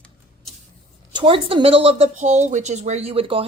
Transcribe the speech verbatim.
towards the middle of the pole, which is where you would go